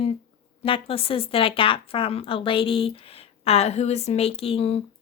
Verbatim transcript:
necklaces that I got from a lady uh, who was making